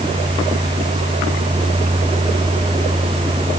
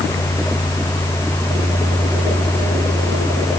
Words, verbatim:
(no speech)